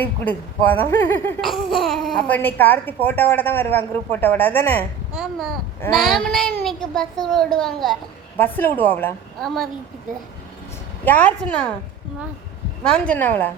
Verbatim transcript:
கொடு போதும். அப்ப இன்னைக்கு கார்த்தி போட்டோவோட தான் வருவாங்க, குரூப் போட்டோவோட தானே? ஆமா. மேம்னா இன்னைக்கு பஸ்ல விடுவாங்க. பஸ்ல விடுவாங்களா? ஆமா வீட்டுக்கு. யார் சொன்னா? மேம் சொன்னாங்களா?